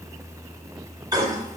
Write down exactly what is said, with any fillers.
(no speech)